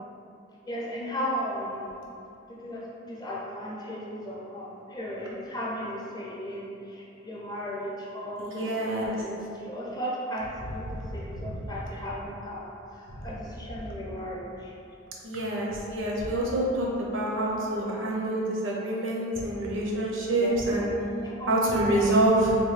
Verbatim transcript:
Yes, and how um the dis- disadvantages of um parents having a say in your marriage, or let's say Yes. infidelity, or third party, let us say third party having um a decision in your marriage. Yes, yes. We also talked about how to handle disagreements in relationships and how to resolve